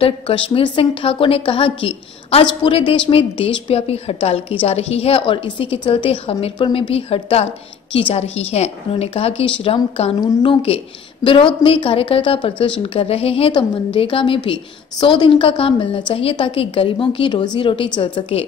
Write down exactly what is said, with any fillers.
Doctor Kashmir Singh Thakur ने कहा कि आज पूरे देश में देशव्यापी हड़ताल की जा रही है और इसी के चलते हमीरपुर में भी हड़ताल की जा रही है। उन्होंने कहा कि श्रम कानूनों के विरोध में कार्यकर्ता प्रदर्शन कर रहे हैं तो मनरेगा में भी सौ दिन का काम मिलना चाहिए ताकि गरीबों की रोजी रोटी चल सके।